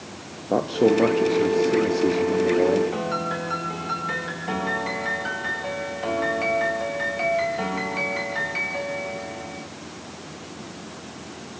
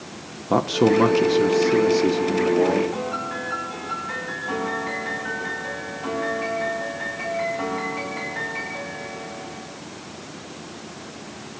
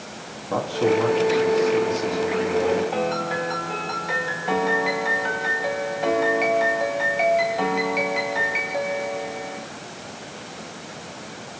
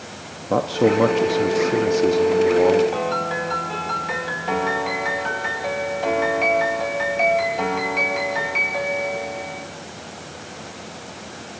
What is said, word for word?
Not so much as with cynicism involved.